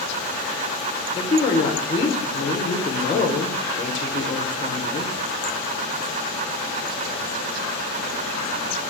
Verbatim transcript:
If you are not pleased with me, you can go, answered his old comrade.